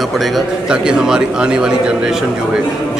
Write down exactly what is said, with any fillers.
पड़ेगा ताकि हमारी आने वाली जनरेशन जो है